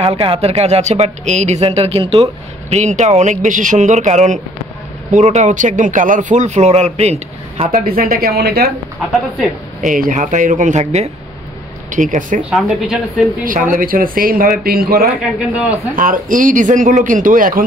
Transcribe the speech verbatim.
হালকা হাতের কাজ আছে, বাট এই ডিজাইনটার কিন্তু প্রিন্টটা অনেক বেশি সুন্দর, কারণ পুরোটা হচ্ছে একদম কালারফুল ফ্লোরাল প্রিন্ট। হাতার ডিজাইনটা কেমন? এটা হাতাটা সেম, এই যে হাতা এরকম থাকবে, ঠিক আছে, সামনে পিছনে সেম প্রিন্ট, সামনে পিছনে সেম ভাবে প্রিন্ট করা, আর এই ডিজাইনগুলো কিন্তু এখন